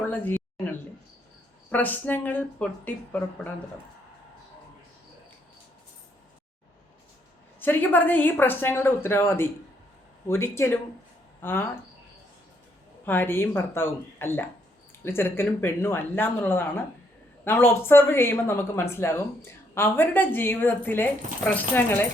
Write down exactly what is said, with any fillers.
ഉള്ള ജീവിതങ്ങളിൽ പ്രശ്നങ്ങൾ പൊട്ടിപ്പുറപ്പെടാൻ തുടങ്ങും. ശരിക്കും പറഞ്ഞാൽ ഈ പ്രശ്നങ്ങളുടെ ഉത്തരവാദി ഒരിക്കലും ആ ഭാര്യയും ഭർത്താവും അല്ല, ഒരു ചെറുക്കനും പെണ്ണും അല്ല എന്നുള്ളതാണ് നമ്മൾ ഒബ്സർവ് ചെയ്യുമ്പോൾ നമുക്ക് മനസ്സിലാകും. അവരുടെ ജീവിതത്തിലെ പ്രശ്നങ്ങളെ